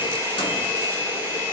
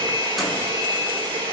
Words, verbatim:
(no speech)